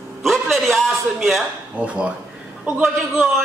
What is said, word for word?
Dupla de aço, minha. Ó, vai. O gol de gol.